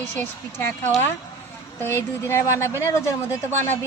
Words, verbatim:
শেষ পিঠা খাওয়া তো এই দুই দিনের বানাবে না রোজার মধ্যে তো বানাবে